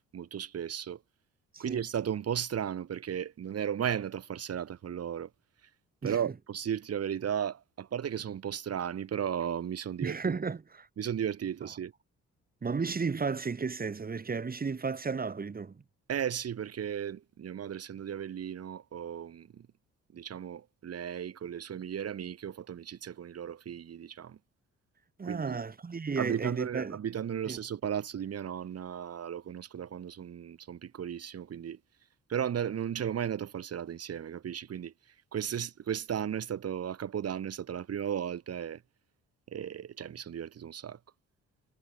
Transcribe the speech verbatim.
molto spesso. Quindi è Sì. stato un po' strano perché non ero mai andato a far serata con loro. Però posso dirti la verità, a parte che sono un po' strani, però mi sono divertito. Mi sono divertito, sì. Ma amici d'infanzia in che senso? Perché amici d'infanzia a Napoli, no? Eh sì, perché mia madre, essendo di Avellino, ho, mm, diciamo, lei con le sue migliori amiche, ho fatto amicizia con i loro figli, diciamo. Quindi, Ah, quindi hai, hai abitando, dei ne- be- abitando nello sì. stesso palazzo di mia nonna, lo conosco da quando sono piccolissimo, quindi... Però andare- non c'ero mai andato a far serata insieme, capisci? Quindi quest'est- quest'anno è stato, a Capodanno è stata la prima volta e, e, cioè, mi sono divertito un sacco.